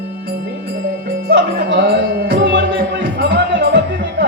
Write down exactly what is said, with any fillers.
स्वामी तू म्हणजे कोणी सामान्य गावातील का?